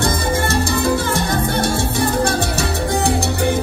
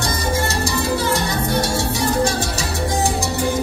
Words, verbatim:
(no speech)